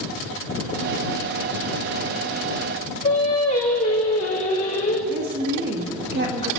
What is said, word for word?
Yes, indeed. Cat